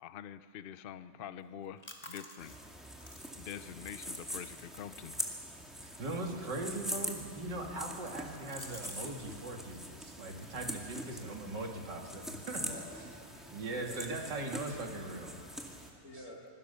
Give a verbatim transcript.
one hundred fifty something, probably more different designations a person could come to. You know what's crazy, bro? You know, Apple actually has the emoji for you. Like, you type in the view, it's an emoji pops up. Yeah, so that's how you know it's fucking real.